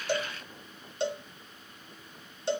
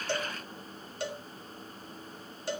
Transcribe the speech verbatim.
(no speech)